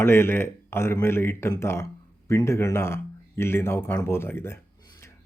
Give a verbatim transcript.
ಬಾಳೆ ಎಲೆ ಅದರ ಮೇಲೆ ಇಟ್ಟಂಥ ಪಿಂಡಗಳನ್ನ ಇಲ್ಲಿ ನಾವು ಕಾಣ್ಬೋದಾಗಿದೆ.